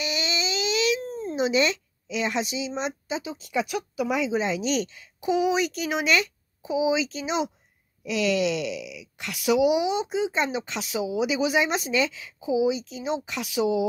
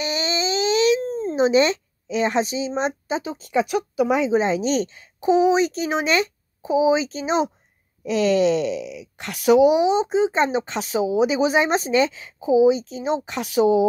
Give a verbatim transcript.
のね、えー、始まった時かちょっと前ぐらいに、広域のね、広域の、えー、仮想空間の仮想でございますね。広域の仮想